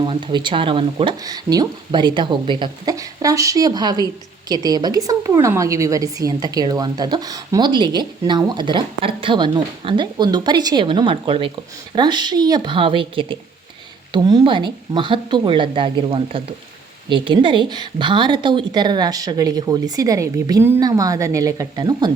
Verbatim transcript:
ಅನ್ನುವಂಥ ವಿಚಾರವನ್ನು ಕೂಡ ನೀವು ಬರಿತಾ ಹೋಗಬೇಕಾಗ್ತದೆ. ರಾಷ್ಟ್ರೀಯ ಭಾವೈಕ್ಯತೆಯ ಬಗ್ಗೆ ಸಂಪೂರ್ಣವಾಗಿ ವಿವರಿಸಿ ಅಂತ ಕೇಳುವಂಥದ್ದು. ಮೊದಲಿಗೆ ನಾವು ಅದರ ಅರ್ಥವನ್ನು ಅಂದರೆ ಒಂದು ಪರಿಚಯವನ್ನು ಮಾಡಿಕೊಳ್ಬೇಕು. ರಾಷ್ಟ್ರೀಯ ಭಾವೈಕ್ಯತೆ ತುಂಬಾ ಮಹತ್ವವುಳ್ಳದ್ದಾಗಿರುವಂಥದ್ದು. ಏಕೆಂದರೆ ಭಾರತವು ಇತರ ರಾಷ್ಟ್ರಗಳಿಗೆ ಹೋಲಿಸಿದರೆ ವಿಭಿನ್ನವಾದ ನೆಲೆಗಟ್ಟನ್ನು ಹೊಂದಿದೆ.